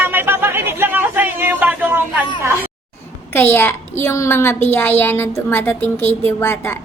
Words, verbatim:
May papakinig lang ako sa inyo yung bago kong kanta. Kaya, yung mga biyaya na dumadating kay Diwata,